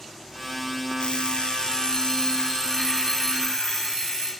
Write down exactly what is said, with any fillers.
(no speech)